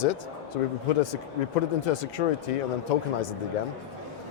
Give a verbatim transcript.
it. So we put, a, we put it into a security and then tokenize it again.